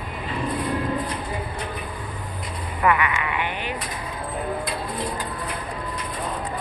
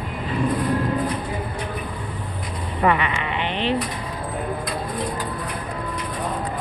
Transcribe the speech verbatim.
Five.